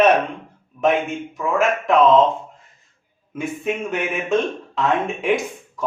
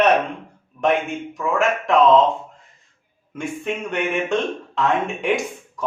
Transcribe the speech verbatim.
term by the product of missing variable and its